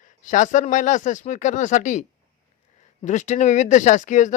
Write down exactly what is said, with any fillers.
शासन महिला सक्षमीकरणासाठी दृष्टीने विविध शासकीय योजना